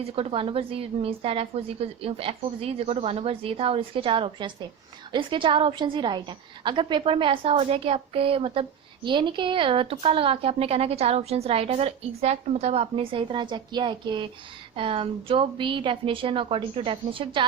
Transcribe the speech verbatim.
Is equal to one over ji means that F F of ji is equal to one over जी था और इसके चार options थे और इसके चार ऑप्शंस ही राइट हैं। अगर पेपर में ऐसा हो जाए कि आपके मतलब ये नहीं कि तुक्का लगा के आपने कहना कि चार ऑप्शंस राइट है, अगर एग्जैक्ट मतलब आपने सही तरह चेक किया है कि जो भी डेफिनेशन अकॉर्डिंग टू डेफिनेशन